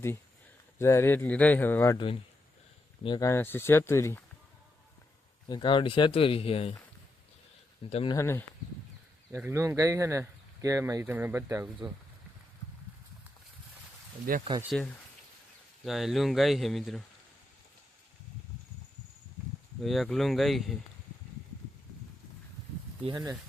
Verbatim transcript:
જ્યારે એટલી રહી હવે વાઢવાની. મેં કાંઈ સેતુરી એક આવડી સેતુરી છે અહીંયા. તમને હે ને એક લૂંગ આવી છે ને કેળમાં એ તમને બતાવું જો દેખાશે. લૂંગ આવી છે મિત્રો, એક લૂંગ આવી છે એ હે ને